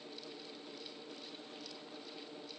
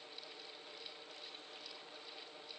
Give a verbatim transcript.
(no speech)